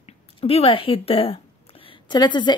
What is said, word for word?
بواحد ثلاثة زائد